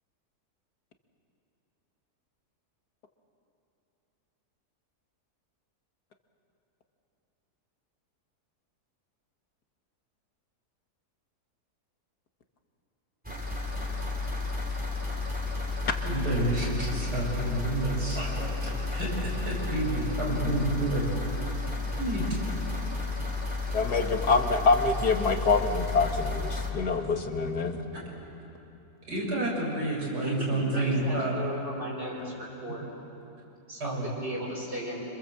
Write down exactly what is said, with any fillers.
I make him. I make, I make give Mike Hogan the toxic and just, you know, listening in. You're gonna have to re-explain something. Uh, over my neck was for court, so I wouldn't be able to stay in.